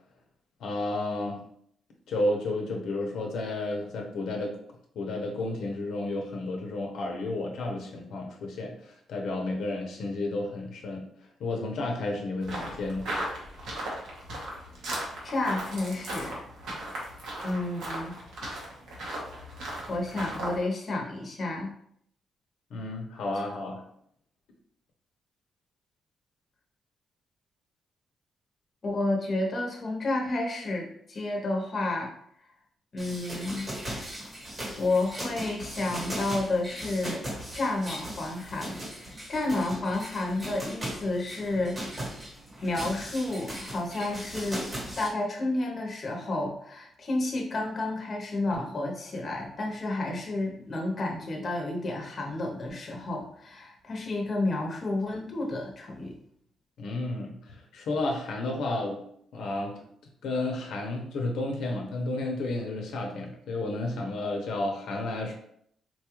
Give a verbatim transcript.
啊，就就就比如说在在古代的古代的宫廷之中，有很多这种尔虞我诈的情况出现，代表每个人心机都很深。如果从诈开始，你会怎么接呢？诈开始，嗯，我想我得想一下。嗯，好啊，好啊。我觉得从诈开始接的话，嗯，我会想到的是乍暖还寒。乍暖还寒的意思是描述好像是大概春天的时候，天气刚刚开始暖和起来，但是还是能感觉到有一点寒冷的时候。它是一个描述温度的成语。嗯，说到寒的话，啊、跟寒就是冬天嘛，跟冬天对应的就是夏天，所以我能想到的叫寒来暑